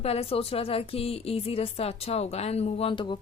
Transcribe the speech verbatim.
पहले सोच रहा था कि इजी रास्ता अच्छा होगा एंड मूव ऑन तो वो